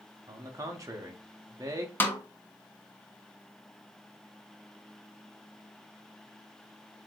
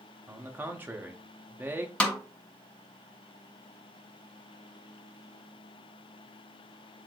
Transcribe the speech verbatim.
On the contrary, beg,